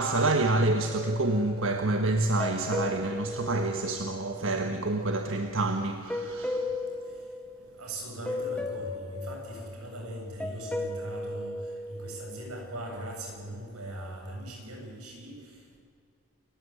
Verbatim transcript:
salariale, visto che comunque, come ben sai, i salari nel nostro paese sono fermi comunque da trenta anni. Assolutamente d'accordo, infatti fortunatamente io sono entrato in questa azienda qua grazie comunque ad amici di amici